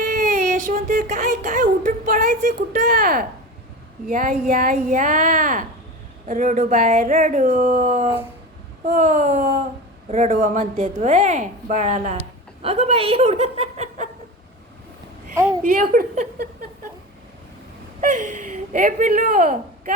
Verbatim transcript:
यशवंत काय काय उठून पडायचे कुठं? या या या रडू बाय रडू. हो रडवा म्हणतेत वय बाळाला. अगं बाई एवढं एवढं ए पिल्लू.